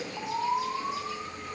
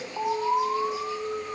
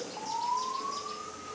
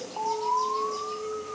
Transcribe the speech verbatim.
(no speech)